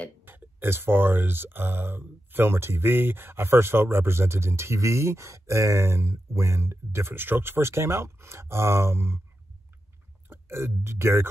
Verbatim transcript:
As far as uh, film or T V, I first felt represented in T V and when Diff'rent Strokes first came out. Um, Gary